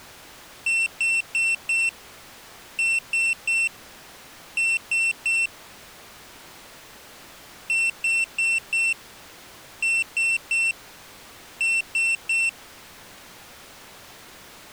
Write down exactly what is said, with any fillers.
(no speech)